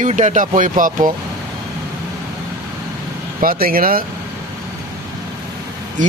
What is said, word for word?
Live data போய் பார்ப்போம். பார்த்தீங்கன்னா